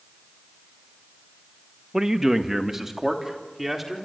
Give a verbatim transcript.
"What are you doing here, Missus Quirk?" he asked her.